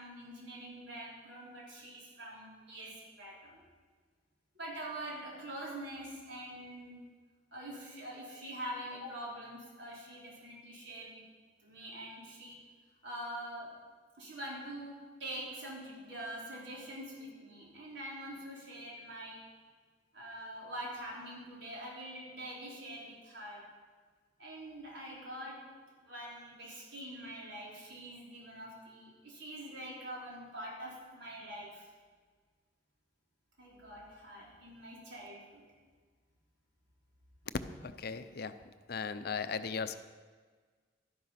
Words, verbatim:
engineering background, but she is from B S c background. But our closeness and uh, if she, uh, if she have any problems, uh, she definitely share with me, and she uh, she want to take some uh, suggestions with me, and I also share my uh, what happening today. I will daily share with her, and I got one bestie in my life. She is the one of the she is like a one part of my life. I got her in my childhood. Okay, yeah, and I, I think yours